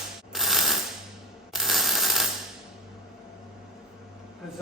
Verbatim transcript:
(no speech)